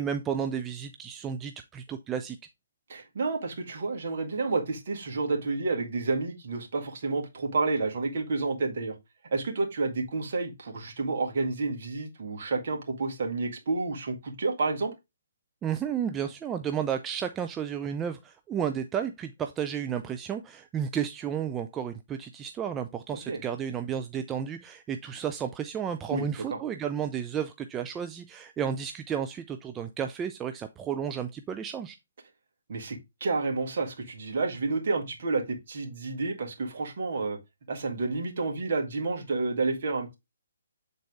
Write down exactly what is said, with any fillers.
Même pendant des visites qui sont dites plutôt classiques? Non, parce que tu vois, j'aimerais bien, moi, tester ce genre d'atelier avec des amis qui n'osent pas forcément trop parler, là. J'en ai quelques-uns en tête d'ailleurs. Est-ce que toi, tu as des conseils pour justement organiser une visite où chacun propose sa mini-expo ou son coup de cœur, par exemple? Mmh bien sûr, hein, demande à chacun de choisir une œuvre ou un détail, puis de partager une impression, une question ou encore une petite histoire. L'important, c'est de Ok. garder une ambiance détendue et tout ça sans pression, hein. Prendre Oui, une photo d'accord. également des œuvres que tu as choisies et en discuter ensuite autour d'un café, c'est vrai que ça prolonge un petit peu l'échange. Mais c'est carrément ça, ce que tu dis là. Je vais noter un petit peu là tes petites idées parce que franchement, heu, là, ça me donne limite envie là, dimanche de d'aller faire un